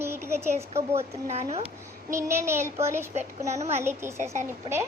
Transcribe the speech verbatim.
నీట్గా చేసుకోబోతున్నాను. నిన్నే నెయిల్ పాలిష్ పెట్టుకున్నాను, మళ్ళీ తీసేసాను ఇప్పుడే.